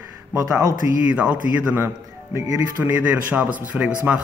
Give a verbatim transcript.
Maar de alte Jid, de alte Jidene, ik rief toen jeder Shabbos, was fragt, was macht